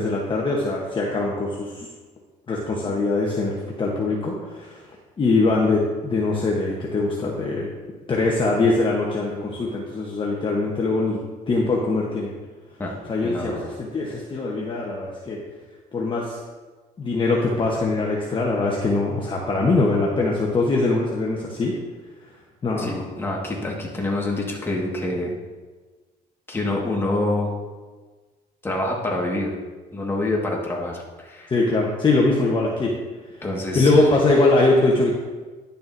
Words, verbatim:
de la tarde, o sea, que acaban con sus responsabilidades en el hospital público y van de, de no sé, de qué te gusta, de tres a diez de la noche a la consulta, entonces, o sea, literalmente luego ni tiempo a comer tienen. Ah, o sea, yo no. decía, ese, ese estilo de vida, la verdad es que por más dinero que puedas generar extra, la verdad es que no, o sea, para mí no vale la pena, sobre todo si es de lunes a viernes así. No, sí, no, aquí, aquí tenemos un dicho que, que, que uno, uno trabaja para vivir, uno no vive para trabajar. Sí, claro, sí, lo mismo igual aquí. Entonces, y luego pasa igual, hay otro dicho